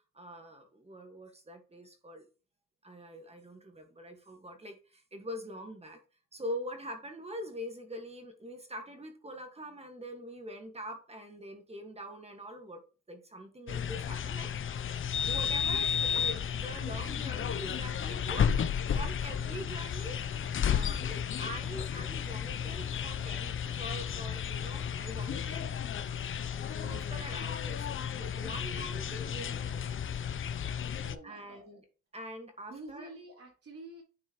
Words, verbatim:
uh what, what's that place called? I, I I don't remember. I forgot. Like it was long back. So what happened was basically we started with Kolakam and then we went up and then came down and all, what, like something like this happened. And whatever, like the long journey we had to do on every journey, uh, like I I vomited for ten for for you know I vomited uh, for around one month, and and after. Usually, actually,